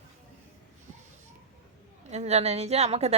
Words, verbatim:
জানেন এই যে আমাকে